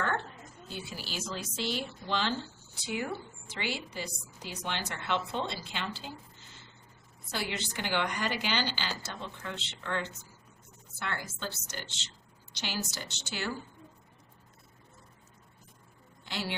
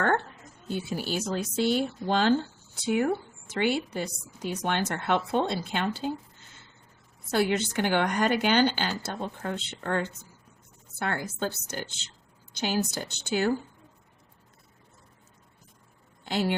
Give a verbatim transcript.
You can easily see one, two, three. This, these lines are helpful in counting. So you're just going to go ahead again and double crochet, or sorry, slip stitch, chain stitch two, and you're